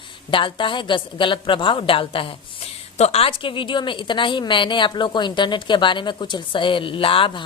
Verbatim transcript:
डालता है, गलत प्रभाव डालता है। तो आज के वीडियो में इतना ही। मैंने आप लोग को इंटरनेट के बारे में कुछ लाभ